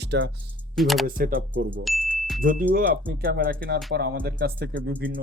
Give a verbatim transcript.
জিনিসটা কিভাবে set up করবো। যদিও আপনি ক্যামেরা কেনার পর আমাদের কাছ থেকে বিভিন্ন